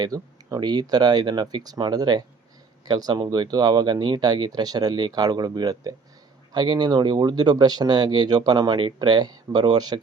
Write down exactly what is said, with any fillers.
ಇದು ನೋಡಿ, ಈ ಥರ ಇದನ್ನು ಫಿಕ್ಸ್ ಮಾಡಿದ್ರೆ ಕೆಲಸ ಮುಗಿದೋಯ್ತು. ಆವಾಗ ನೀಟಾಗಿ ಥ್ರೆಷರಲ್ಲಿ ಕಾಳುಗಳು ಬೀಳುತ್ತೆ. ಹಾಗೆಯೇ ನೋಡಿ, ಉಳಿದಿರೋ ಬ್ರಷನ್ನಾಗೆ ಜೋಪಾನ ಮಾಡಿ ಇಟ್ಟರೆ ಬರೋ ವರ್ಷಕ್ಕೆ